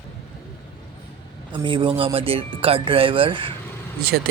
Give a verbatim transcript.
আমি এবং আমাদের কার ড্রাইভার সাথে